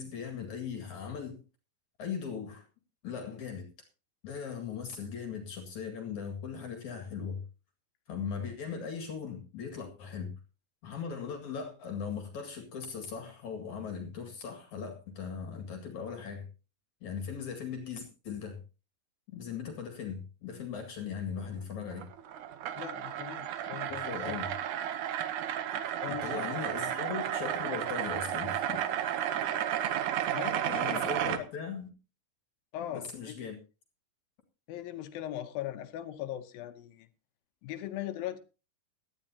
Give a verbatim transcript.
بيعمل أي عمل، أي دور، لا جامد. ده ممثل جامد، شخصية جامدة، وكل حاجة فيها حلوة. فلما بيعمل أي شغل بيطلع حلو. محمد رمضان لا، لو ما اختارش القصة صح وعمل الدور صح، لا انت انت هتبقى ولا حاجة. يعني فيلم زي فيلم الديزل ده، بذمتك ده فيلم ده فيلم أكشن يعني الواحد يتفرج عليه. لا بصراحة بصراحة مخرج قوي. انت إيه عاملين إصرار شكله بلطجي أصلا. عامل فيلم بتاع بس اه مش جامد. هي دي المشكلة مؤخرا، أفلام وخلاص يعني. جه في دماغي دلوقتي